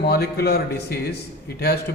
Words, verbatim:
molecular disease, it has to